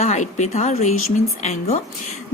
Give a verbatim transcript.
Height पे था। Raise means anger.